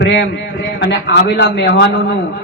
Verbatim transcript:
પ્રેમ અને આવેલા મહેમાનોનું